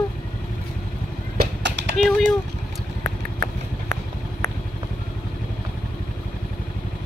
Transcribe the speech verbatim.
Ew, ew.